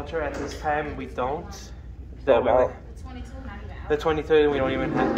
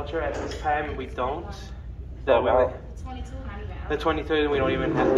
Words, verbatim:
At this time, we don't. The, well, the twenty-two, not even out. The twenty-third, we don't even have.